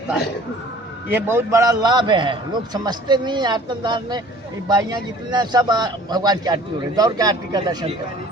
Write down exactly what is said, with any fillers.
ये बहुत बड़ा लाभ है, लोग समझते नहीं। आतंकदार में बाइयाँ जितना सब भगवान की आरती हो रही, दौड़ के आरती का दर्शन करें।